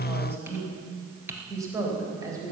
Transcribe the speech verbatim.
because he he spoke as we